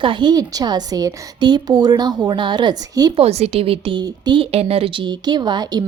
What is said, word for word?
काही इच्छा असेल ती पूर्ण होणारच. ही पॉझिटिव्हिटी, ती एनर्जी किंवा इमॅ